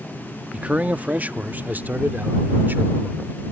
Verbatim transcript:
Becoming a fresh horse, I started out on charcoal.